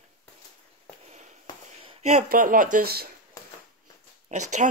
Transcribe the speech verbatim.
Yeah, but like there's there's tons